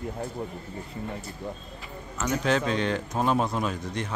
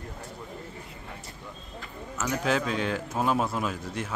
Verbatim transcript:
안에 배배에 동남아 선어도 니